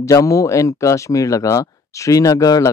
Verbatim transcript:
Jammu and Kashmir laga, Srinagar laga